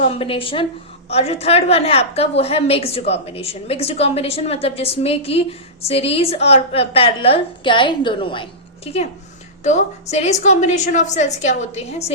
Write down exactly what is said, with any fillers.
Combination, और जो third one है आपका वो है मिक्स्ड कॉम्बिनेशन। मिक्स्ड कॉम्बिनेशन मतलब जिसमें कि सीरीज और पैरेलल क्या है, दोनों आए। ठीक है, तो सीरीज कॉम्बिनेशन ऑफ सेल्स क्या होते हैं?